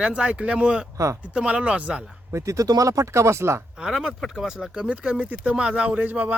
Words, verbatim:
त्यांचं ऐकल्यामुळं हा तिथं मला लॉस झाला. तिथं तुम्हाला फटका बसला, आरामात फटका बसला. कमीत कमी तिथं माझा अवरेज बाबा